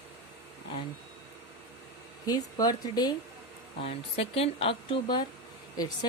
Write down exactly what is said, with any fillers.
and his birthday and second October it's